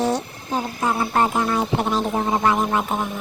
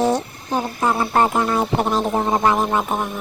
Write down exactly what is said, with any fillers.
எடுத்தாலும் பார்த்தோன்னா இப்படி நைட்டு தூங்குற பாதையும் பார்த்துக்கோங்க.